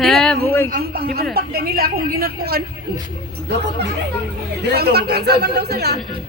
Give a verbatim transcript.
Eh, buhay. Ang ang nila akong ginatuan. Dapat di. Di na ito maganda. Daw sila.